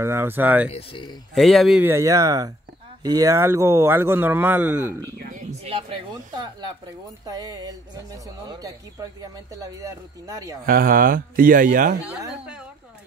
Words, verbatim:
¿verdad? O sea, sí, sí. Ella vive allá y algo algo normal. La pregunta, la pregunta es, él, él mencionó que aquí prácticamente la vida es rutinaria, ¿verdad? Ajá. ¿Y allá?